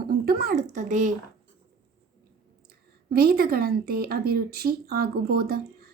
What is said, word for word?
ಉಂಟು ಮಾಡುತ್ತದೆ. ವೇದಗಳಂತೆ ಅಭಿರುಚಿ ಹಾಗೂ ಬೋಧ